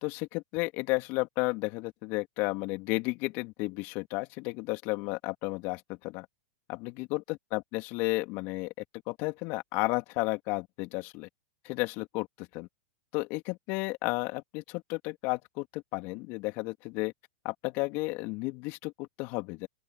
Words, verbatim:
তো সেক্ষেত্রে এটা আসলে আপনার দেখা যাচ্ছে যে একটা মানে ডেডিকেটেড যে বিষয়টা সেটা কিন্তু আসলে আমা আপনার মাঝে আসতেছে না। আপনি কি করতেছেন? আপনি আসলে মানে একটা কথায় আছে না? আড়া-ছাড়া কাজ যেটা আসলে, সেটা আসলে করতেছেন। তো এক্ষেত্রে আ আপনি ছোট্ট একটা কাজ করতে পারেন যে দেখা যাচ্ছে যে আপনাকে আগে নির্দিষ্ট করতে হবে যে